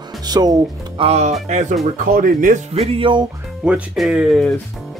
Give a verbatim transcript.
So uh, as I'm recording this video, which is